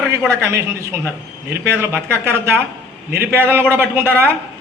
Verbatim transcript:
కూడా కమిషన్ తీసుకుంటున్నారు. నిరుపేదలు బతకక్కరద్దా? నిరుపేదలను కూడా పట్టుకుంటారా?